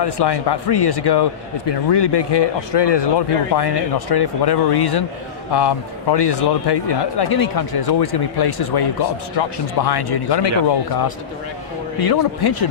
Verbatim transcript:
This line about three years ago, it's been a really big hit. Australia, there's a lot of people buying it in Australia for whatever reason. Um, probably there's a lot of, you know, like any country, there's always going to be places where you've got obstructions behind you and you've got to make yeah. a roll cast. But you don't want to pinch it